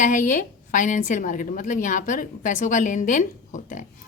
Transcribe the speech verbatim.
क्या है ये, फाइनेंशियल मार्केट, मतलब यहाँ पर पैसों का लेन देन होता है।